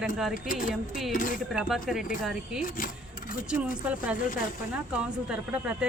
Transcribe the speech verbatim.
గారికి ఎంపీ ఏమిటి ప్రభాకర్ రెడ్డి గారికి బుచ్చి మున్సిపల్ ప్రజల తరపున కౌన్సిల్ తరపున ప్రత్యేక